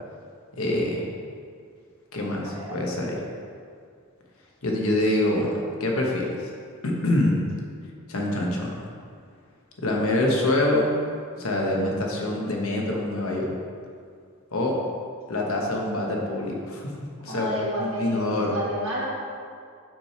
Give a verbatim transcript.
Eh, ¿qué más puede salir? Yo, yo digo, ¿qué prefieres? Chan, chan, chan. Lamer el suelo, o sea, de una estación de metro en Nueva York. O la taza de un váter público. O sea, un inodoro.